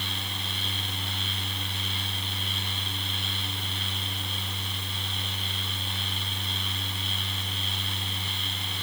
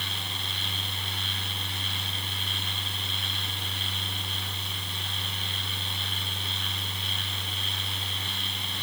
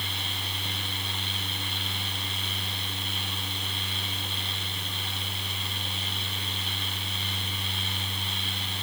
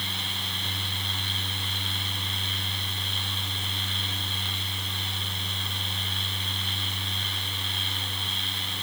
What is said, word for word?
(no speech)